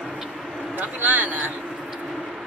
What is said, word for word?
Dropping line.